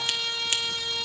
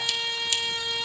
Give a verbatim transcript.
(no speech)